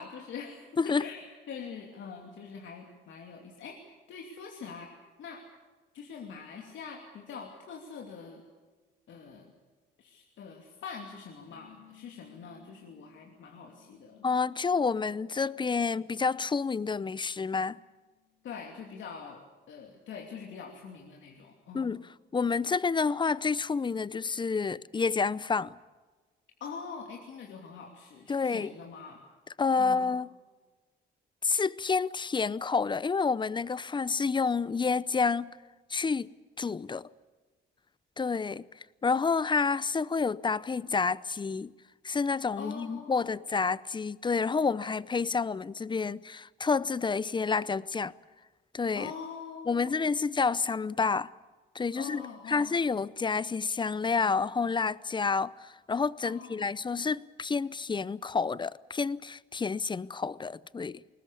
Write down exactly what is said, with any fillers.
就是就是呃，就是还蛮有意思。哎，对，说起来，那就是马来西亚比较特色的呃是呃饭是什么吗？是什么呢？就是我还蛮好奇的。哦，就我们这边比较出名的美食吗？对，就比较呃，对，就是比较出名的那种。嗯，嗯，我们这边的话，最出名的就是椰浆饭。哦，哎，听着就很好吃，是甜的对，吗？嗯，呃，是偏甜口的，因为我们那个饭是用椰浆去煮的。对，然后它是会有搭配炸鸡，是那种腌过的哦，炸鸡。对，然后我们还配上我们这边特制的一些辣椒酱。对，我们这边哦，是叫三巴。对，就哦是它是哦有加一些香料，然后辣椒，然后整体来哦说是偏甜口的，偏甜咸口的。对。